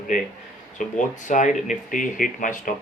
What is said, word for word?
today. So both side Nifty hit my stop